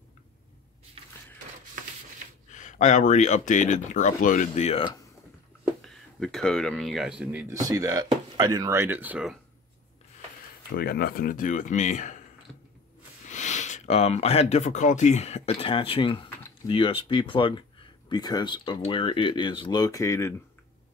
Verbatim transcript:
I already updated or uploaded the uh, the code. I mean, you guys didn't need to see that. I didn't write it, so it's really got nothing to do with me. Um, I had difficulty attaching the U S B plug because of where it is located